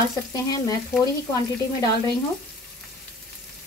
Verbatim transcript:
डाल सकते हैं, मैं थोड़ी ही क्वांटिटी में डाल रही हूँ।